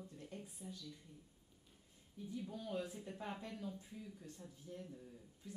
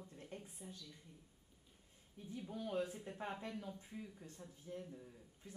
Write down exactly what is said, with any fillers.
devait exagérer. Il dit bon, euh, c'est peut-être pas la peine non plus que ça devienne euh, plus